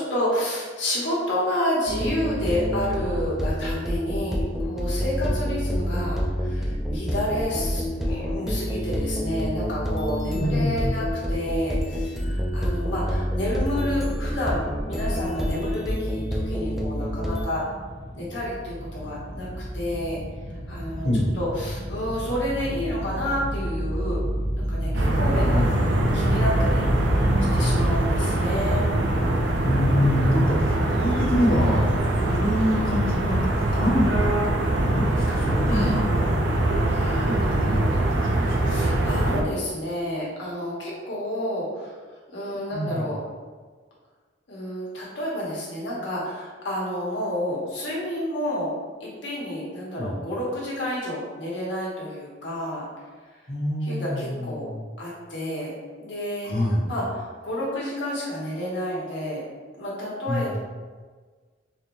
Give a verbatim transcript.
ちょっと仕事が自由であるがために、こう生活リズムが乱れすうんすぎてですね、なんかこう眠れなくて、あの、まあ、眠る普段皆さんが眠るべき時にこうなかなか寝たりっていうことがなくて、あの、うん。ちょっと、うーん、それでいいのかなっていう、なんかね、健康面が気になったりしてしまうんですね。うーん、なんか具体的にはどういう感じのパターンなんですか？それとも、はい。どういったものがございましょうか？あのですね、あの、結構、うーん、なんだろう、うーん、例えばですね、なんか、あの、もう睡眠もいっぺんに、なんだろう、うん。ご、ろくじかん以上寝れないというか、うー日が結構ん。あって、で、はい。まあ、ご、ろくじかんしか寝れないので、まあ、例えうん。